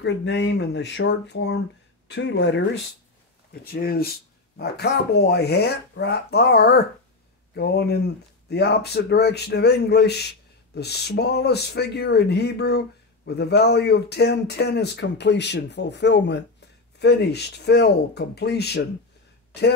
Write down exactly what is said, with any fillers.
sacred name in the short form, two letters, which is my cowboy hat right there, going in the opposite direction of English. The smallest figure in Hebrew with a value of ten. ten is completion, fulfillment, finished, fill, completion.